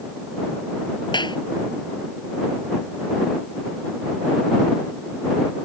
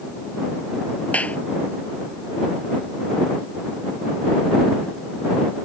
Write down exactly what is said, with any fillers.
(no speech)